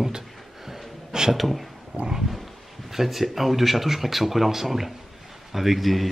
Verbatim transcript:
Château. Voilà. En fait, c'est un ou deux châteaux, je crois, qui sont collés ensemble avec des